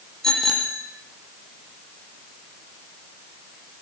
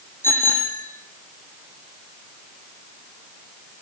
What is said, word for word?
(no speech)